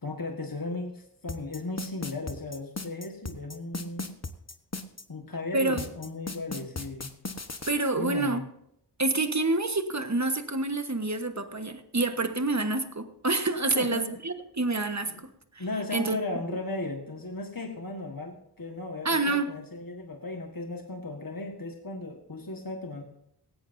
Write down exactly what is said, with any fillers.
como que la textura es muy, es muy similar, o sea, es de eso y de un, un caviar, pero, son muy iguales, sí. Pero bueno, es que aquí en México no se comen las semillas de papaya y aparte me dan asco, o sea, las veo y me dan asco. No, o sea, no Entonces, era un remedio, entonces no es que comas normal, que no, voy a ah, empezar a no, comer semillas de papaya, no que es más como para un remedio, entonces cuando justo estaba tomando